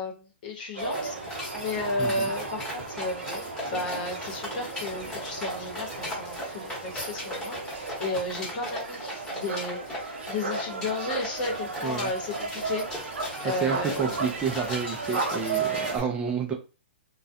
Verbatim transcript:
étudiante, mais Mmh heu, par contre, heu, bah, c'est super que que tu sois ingénieure, enfin, c'est un très bon accès selon moi et heu, j'ai plein d'amis qui font des des études d'ingé et je sais à quel point, Ouais. heu, c'est compliqué. Ah, c'est un peu Heu compliqué la réalité et à un moment don